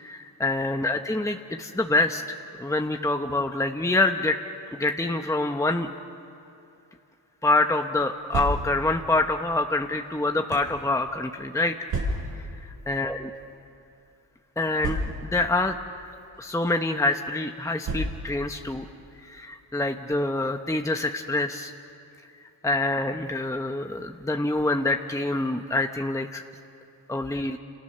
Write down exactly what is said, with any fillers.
And I think like it's the best when we talk about like we are get getting from one part of the our coun- one part of our country to other part of our country, right? And and there are so many high speed high speed trains too, like the Tejas Express and uh, the new one that came, I think like only